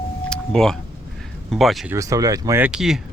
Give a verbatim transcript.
бо бачать, виставляють маяки.